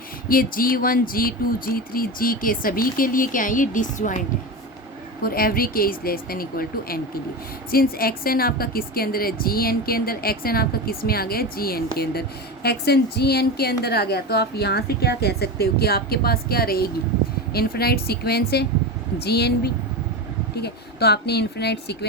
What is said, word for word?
ये जी one, ji to, ji three, जी के सभी के लिए क्या है, ये डिसजॉइंट है फॉर एवरी के is less than equal to N के लिए। सिंस एक्स एन आपका किसके अंदर है, जी एन के अंदर, एक्स एन आपका किस में आ गया, जी एन के अंदर, एक्स एन जी एन के अंदर आ गया, तो आप यहाँ से क्या कह सकते हो कि आपके पास क्या रहेगी, इन्फिनाइट सीक्वेंस है जी एन भी, ठीक है। तो आपने इन्फिनाइट सीक्वेंस